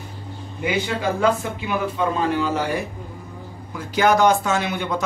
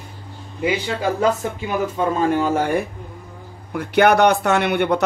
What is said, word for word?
बेशक अल्लाह सबकी मदद फरमाने वाला है। मगर क्या दास्तान है मुझे बता